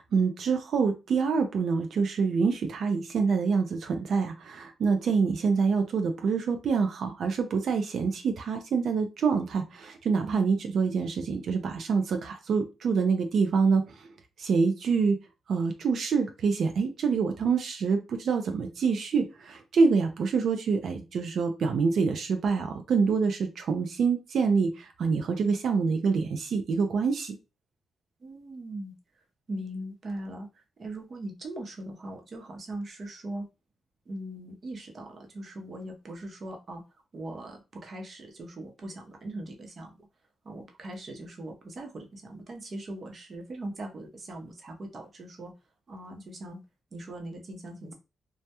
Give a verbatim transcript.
嗯，之后第二步呢，就是允许它以现在的样子存在啊。那建议你现在要做的不是说变好，而是不再嫌弃它现在的状态。就哪怕你只做一件事情，就是把上次卡住住的那个地方呢，写一句呃注释，可以写，哎，这里我当时不知道怎么继续。这个呀，不是说去，哎，就是说表明自己的失败啊，更多的是重新建立啊你和这个项目的一个联系，一个关系。嗯，明白了。哎，如果你这么说的话，我就好像是说，嗯，意识到了，就是我也不是说啊，我不开始就是我不想完成这个项目啊，我不开始就是我不在乎这个项目，但其实我是非常在乎这个项目，才会导致说啊，就像你说的那个镜像型